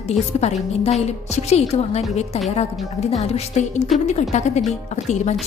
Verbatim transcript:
D S P പറയും എന്തായാലും ശിക്ഷ ഏറ്റുവാങ്ങാൻ വിവേക് തയ്യാറാകുന്നു. അവന്റെ നാലു വർഷത്തെ ഇൻക്രിമെന്റ് കട്ടാക്കാൻ തന്നെ അവർ തീരുമാനിച്ചു.